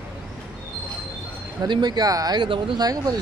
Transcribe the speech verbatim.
नदीम भाई क्या आएगा, जबरदस्त आएगा पर